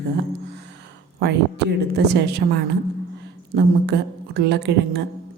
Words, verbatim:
വഴറ്റിയെടുത്ത ശേഷമാണ് നമുക്ക് ഉരുളക്കിഴങ്ങ്